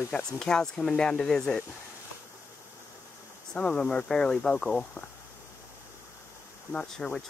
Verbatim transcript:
We've got some cows coming down to visit. Some of them are fairly vocal. I'm not sure which